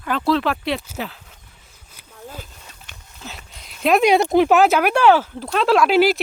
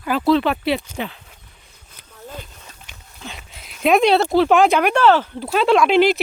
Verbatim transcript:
আর কুল পাততে যাচ্ছে না। ঠিক আছে, কুল পাওয়া যাবে তো? দুখানা তো লাঠি নিয়েছি।